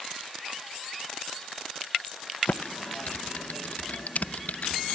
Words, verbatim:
(no speech)